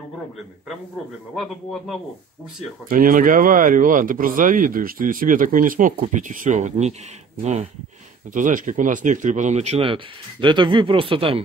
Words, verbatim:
Угробленный, прям угробленный. Лада была одного, у всех. Да не наговаривай, ладно, ты просто завидуешь. Ты себе такой не смог купить и все. Вот не, ну, это знаешь, как у нас некоторые потом начинают. Да это вы просто там